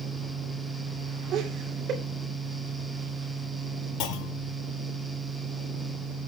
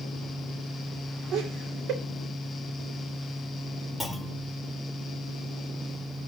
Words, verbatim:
(no speech)